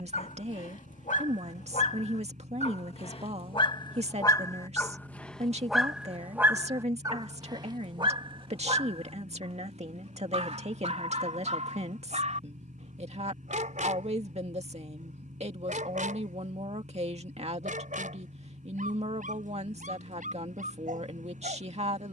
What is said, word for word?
that day, and once, when he was playing with his ball, he said to the nurse. When she got there, the servants asked her errand, but she would answer nothing till they had taken her to the little prince. It had always been the same. It was only one more occasion added to the innumerable ones that had gone before in which she had